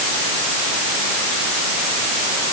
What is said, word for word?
(no speech)